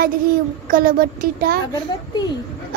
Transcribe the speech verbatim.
देखिए कलबट्टी टा अगरबत्ती